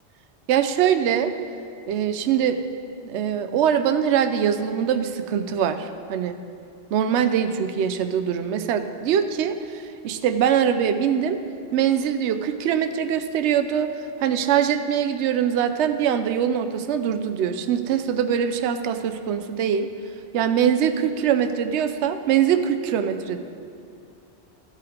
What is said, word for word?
Ya şöyle, e, şimdi e, o arabanın herhalde yazılımında bir sıkıntı var. Hani normal değil çünkü yaşadığı durum. Mesela diyor ki işte ben arabaya bindim. Menzil diyor kırk kilometre gösteriyordu. Hani şarj etmeye gidiyorum zaten bir anda yolun ortasına durdu diyor. Şimdi Tesla'da böyle bir şey asla söz konusu değil. Yani menzil kırk kilometre diyorsa menzil kırk kilometre.